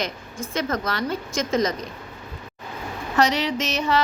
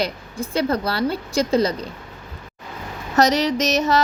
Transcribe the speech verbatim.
जिससे भगवान में चित्त लगे। हरिर्देहा